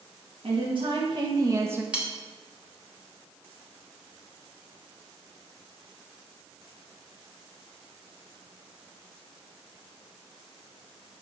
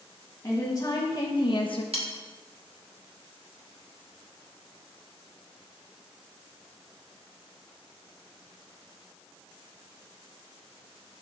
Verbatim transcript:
And in time came the answer.